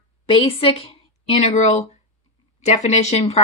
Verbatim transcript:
basic integral definition